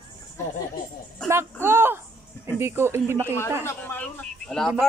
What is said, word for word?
Nako! Hindi ko, hindi makita. Wala pa.